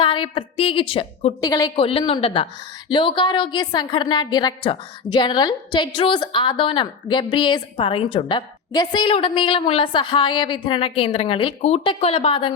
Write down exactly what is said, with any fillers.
പ്രത്യേകിച്ച് കുട്ടികളെ കൊല്ലുന്നുണ്ടെന്ന് ലോകാരോഗ്യ സംഘടന director general Tedros Adhanom Ghebreyesus പറഞ്ഞിട്ടുണ്ട്. ഗസയിലുടനീളമുള്ള സഹായ വിതരണ കേന്ദ്രങ്ങളിൽ കൂട്ടക്കൊലപാതകങ്ങൾ